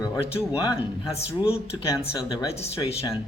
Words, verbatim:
or two one has ruled to cancel the registration